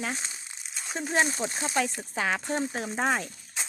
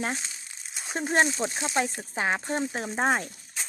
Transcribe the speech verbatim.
นะเพื่อนๆกดเข้าไปศึกษาเพิ่มเติมได้